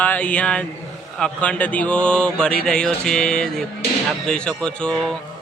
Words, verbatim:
અહીંયા અખંડ દીવો બળી રહ્યો છે, આપ જોઈ શકો છો।